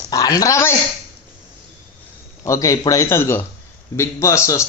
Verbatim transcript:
అండ్రా bye. Okay ఇప్పుడైతే అదిగో big boss